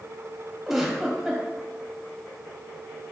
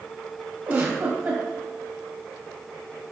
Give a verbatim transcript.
(no speech)